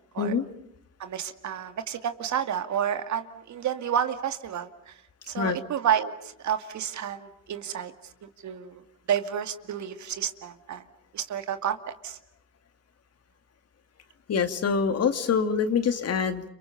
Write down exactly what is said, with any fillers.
or Mhm. a Mex- uh, Mexican posada or an Indian Diwali festival. So it Right. provides a first-hand insights into diverse belief system and historical context. Yeah, so also let me just add